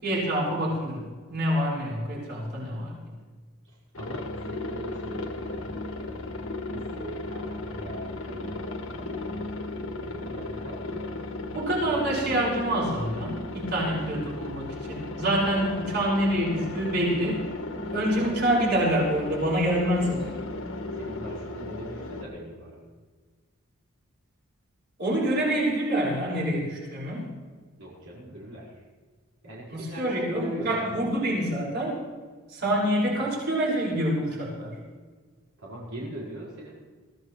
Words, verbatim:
Bir etrafa bakın. Ne var ne yok. Etrafta ne var? O kadar da şey yapmaz ya. Bir tane pilotu bulmak için. Zaten uçağın nereye düştüğü belli. Önce uçağa giderler bu arada. Bana gelmez. Onu göremeyebilirler ya nereye düştüğümü. Yok canım görürler. Yani nasıl görecek o? Uçak vurdu beni zaten. Saniyede kaç kilometre gidiyor bu uçaklar? Tamam geri dönüyor. Senin